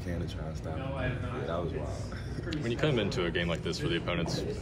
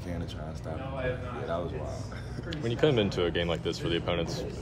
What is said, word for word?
can to try to stop him. Yeah, that was wild. When you come into a game like this for the opponents,